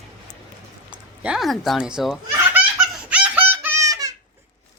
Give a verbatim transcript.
ક્યાં હંતાણી છો?